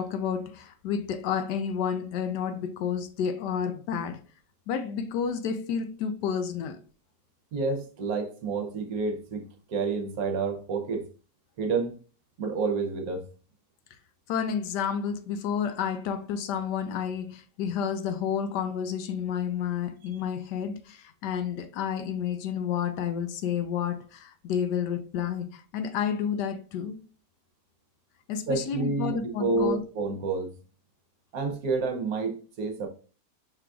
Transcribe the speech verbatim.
talk about with uh, anyone, uh, not because they are bad, but because they feel too personal. Yes, like small secrets we carry inside our pockets, hidden but always with us. For an example, before I talk to someone, I rehearse the whole conversation in my, my in my head, and I imagine what I will say, what they will reply, and I do that too, especially before Especially the phone call. before phone calls. I'm scared I might say some.